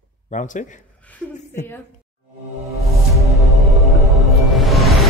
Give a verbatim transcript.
Round two? See ya.